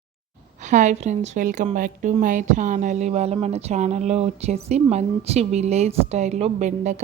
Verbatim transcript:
Hi friends, welcome back to my channel. ఇవాళ మన ఛానల్లో వచ్చేసి మంచి విలేజ్ స్టైల్లో బెండకాయ